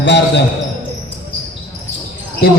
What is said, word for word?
Bardo.